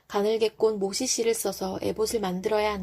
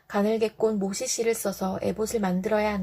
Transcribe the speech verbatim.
가늘게 꼰 모시실을 써서 에봇을 만들어야 한다.